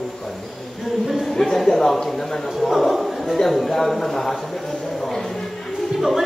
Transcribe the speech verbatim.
ดูก่อนนิดนึงหรือฉันจะลองกินน้ำมันมะพร้าวหรอกฉันจะหุงข้าวน้ำมันมะพร้าวฉันไม่กินแน่นอน